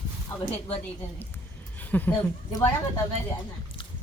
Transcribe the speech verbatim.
เอาไปเห็ดบดีเลยเดี๋ยววันนั้นก็ตอนไม่เดือนน่ะ